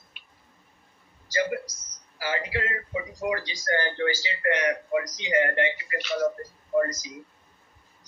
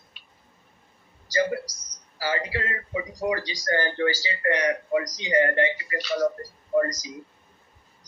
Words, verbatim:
जब आर्टिकल चौवालीस जिस जो स्टेट पॉलिसी है, डायरेक्टिव प्रिंसिपल ऑफ पॉलिसी,